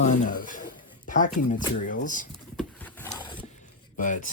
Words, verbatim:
ton of packing materials, but